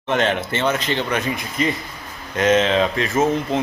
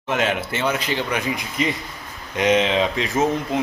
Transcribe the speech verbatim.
Galera, tem hora que chega pra gente aqui, é, a Peugeot um ponto